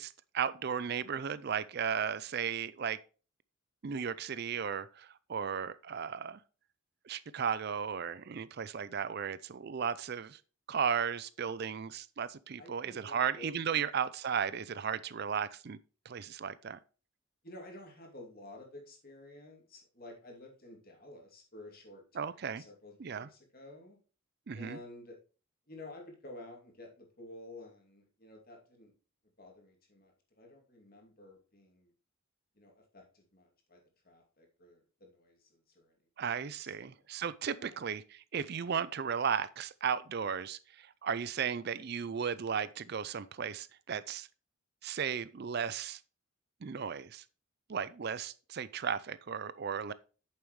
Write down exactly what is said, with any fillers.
outdoor neighborhood, like, uh, say, like New York City or or uh, Chicago or any place like that where it's lots of cars, buildings, lots of I people? Is it think that hard? the Even though you're outside, is it hard to relax in places like that? You know, I don't have a lot of experience. Like, I lived in Dallas for a short time Okay. several Yeah. years ago, Mhm. and, you know, I would go out and get in the pool and, you know, that didn't bother me too much, but I don't remember being, you know, affected much by the traffic or the noises or anything. I see. So, So yeah. typically, if you want to relax outdoors, are you saying that you would like to go someplace that's, say, less noise, like less, say, traffic or or le